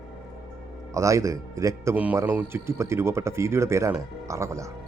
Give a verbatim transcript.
അതായത് രക്തവും മരണവും ചുറ്റിപ്പറ്റി രൂപപ്പെട്ട ഭീതിയുടെ പേരാണ് അറകൊല.